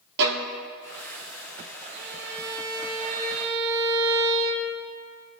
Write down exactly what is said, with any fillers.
(no speech)